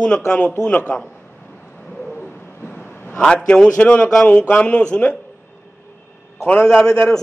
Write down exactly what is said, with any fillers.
તું નકામો તું નકામો હાથ કે હું શેનો નકામો હું કામનો છું ને ખોણ જ આવે ત્યારે